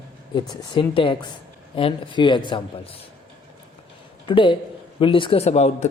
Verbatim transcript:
its syntax, and few examples. Today we'll discuss about the